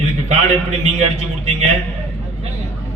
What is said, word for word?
இதுக்கு கார்டு எப்படி நீங்க அடிச்சு கொடுத்தீங்க?